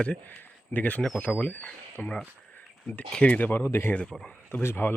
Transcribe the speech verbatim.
আছে, দেখে শুনে কথা বলে তোমরা খেয়ে নিতে পারো, দেখে নিতে পারো। তো বেশ ভালো